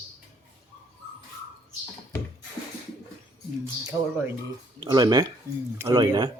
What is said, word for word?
อืมเขาอร่อยดีอร่อยไหมอร่อยนะ